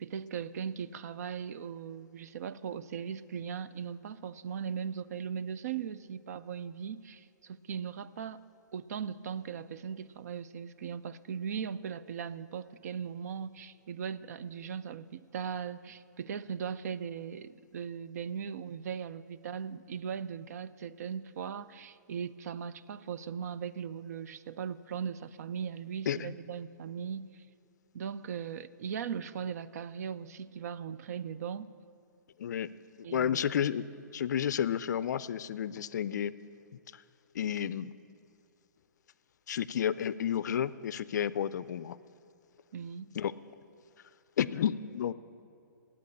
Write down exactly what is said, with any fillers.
peut-être quelqu'un qui travaille au, je sais pas trop, au service client, ils n'ont pas forcément les mêmes oreilles. Le médecin, lui aussi, il peut avoir une vie, sauf qu'il n'aura pas autant de temps que la personne qui travaille au service client parce que lui, on peut l'appeler à n'importe quel moment. Il doit être d'urgence à l'hôpital. Peut-être il doit faire des, euh, des nuits où il veille à l'hôpital. Il doit être de garde certaines fois et ça marche pas forcément avec le, le, je sais pas, le plan de sa famille à lui, s'il a déjà une famille. Donc, euh, il y a le choix de la carrière aussi qui va rentrer dedans. Oui. Ouais, mais ce Et que j'- ce que j'essaie de faire, moi, c'est c'est de distinguer et ce qui est est urgent et ce qui est important pour moi. oui, Donc, donc